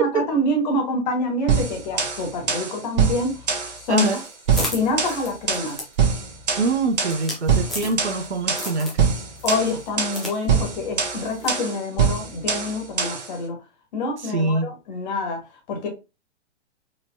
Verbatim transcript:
Acá también como acompañamiento que queda súper rico también son uh-huh. espinacas a la crema. Mmm, qué rico, hace tiempo no como espinacas. Hoy está muy bueno porque es re fácil, me demoro diez minutos en hacerlo. No me sí. demoro nada, porque